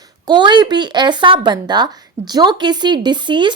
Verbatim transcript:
कोई भी ऐसा बंदा जो किसी डिसीज